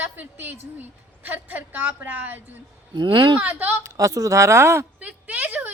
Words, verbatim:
फिर तेज हुई, थर थर कांप रहा अर्जुन। माधव असुरधारा फिर तेज हुई।